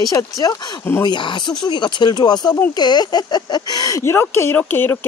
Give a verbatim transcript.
되셨죠? 어머, 야, 쑥쑥이가 제일 좋아, 써본 게. 이렇게, 이렇게, 이렇게.